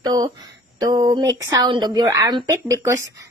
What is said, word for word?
to to make sound of your armpit because